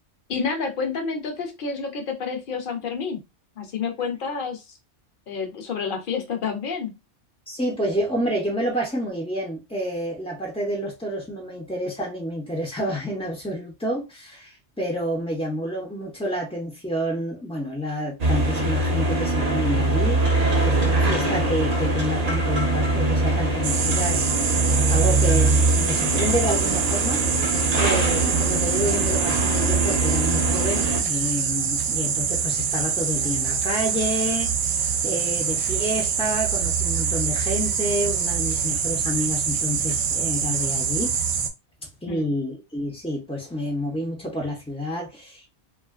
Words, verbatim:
Y nada, cuéntame entonces qué es lo que te pareció San Fermín. Así me cuentas eh, sobre la fiesta también. Sí, pues yo, hombre, yo me lo pasé muy bien. Eh, la parte de los toros no me interesa ni me interesaba en absoluto, pero me llamó lo- mucho la atención, bueno, la tantísima gente que se reúne allí, que es una fiesta que, que tenga tanto impacto, que sea tan conocida, es algo que me sorprende de alguna forma. Eh, y como te digo, yo me lo pasé muy bien porque era muy joven y, y entonces pues estaba todo el día en la calle, eh, de fiesta, conocí un montón de gente, una de mis mejores amigas entonces era de allí Mm. y, y sí, pues me moví mucho por la ciudad